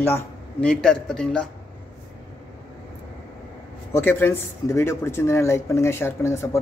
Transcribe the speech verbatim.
நீட்டாக இருக்குது பார்த்தீங்களா. ஓகே ஃப்ரெண்ட்ஸ், இந்த வீடியோ பிடிச்சிருந்தேன்னா லைக் பண்ணுங்கள், ஷேர் பண்ணுங்கள், சப்போர்ட்